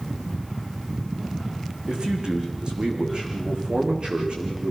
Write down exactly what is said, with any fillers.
If you do as we wish, we will form a church under the